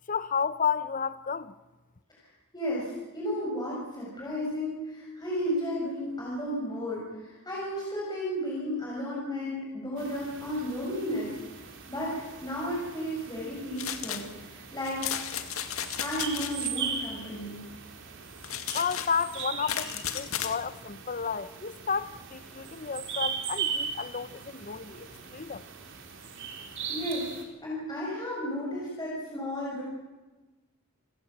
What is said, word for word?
Show how far you have come. Yes, you know what's surprising? I enjoy being alone more. I used to think being alone meant boredom or loneliness, but now it feels very peaceful, like I'm my own company. Well, that's one of the deepest joy of simple life. You start appreciating yourself, and being alone isn't lonely, it's freedom. Yes, and I have noticed that small